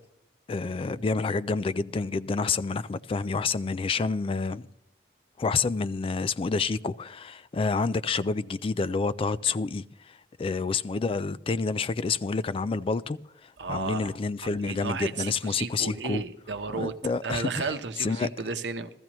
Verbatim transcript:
آه، بيعمل حاجات جامدة جدا جدا، أحسن من أحمد فهمي وأحسن من هشام، آه، وأحسن من آه، اسمه إيه ده، شيكو. آه، عندك الشباب الجديدة اللي هو طه دسوقي، آه، واسمه إيه ده التاني ده، مش فاكر اسمه إيه، اللي كان عامل بالطو. عاملين اه، الاتنين فيلم ال- جامد الواحد جدا سيكو اسمه سيكو سيكو سيكو. ايه جبروت، انا دخلته سيكو سيكو ده سينما.